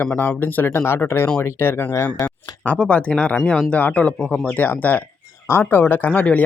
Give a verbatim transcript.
Madam அப்படின்னு சொல்லிட்டு அந்த ஆட்டோ டிரைவரும் ஓடிக்கிட்டே இருக்காங்க. அப்போ பார்த்தீங்கன்னா ரம்யா வந்து ஆட்டோவில் போகும்போது அந்த ஆட்டோவோட கண்ணாடி வழியாக